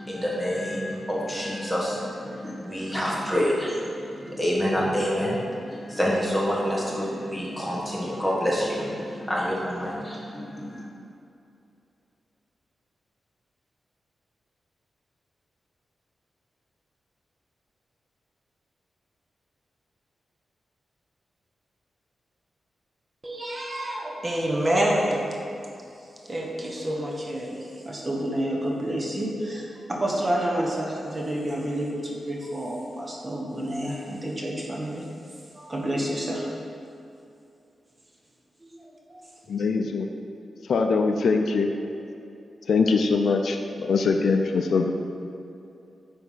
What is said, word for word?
In the name of Jesus, we have prayed. Amen and amen. Thank you so much. Next week we continue. God bless you. And you, my mind. Amen. Thank you so much, Pastor Bunaya. God bless you. Apostle Anna Masa, I don't know if you are available to pray for Pastor Bunaya and the church family. God bless you, sir. Amazing. Father, we thank you. Thank you so much once again for